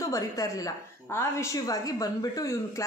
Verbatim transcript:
ಬರಿತಾ ಇರಲಿಲ್ಲ. ಆ ವಿಷಯವಾಗಿ ಬಂದ್ಬಿಟ್ಟು ಇವನು ಕ್ಲಾಸ್